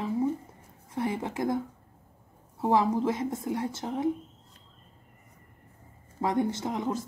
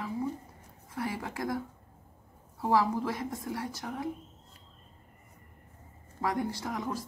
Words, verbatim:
عمود، فهيبقى كده هو عمود واحد بس اللي هيتشغل، وبعدين نشتغل غرزة